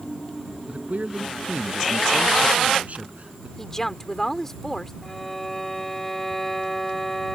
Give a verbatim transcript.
With a queer little twinge of shook. He jumped with all his force.